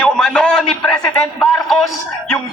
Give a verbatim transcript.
umano ni President Marcos yung